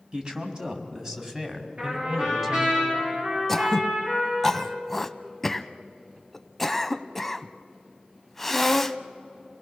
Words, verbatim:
He trumped up this affair in order to...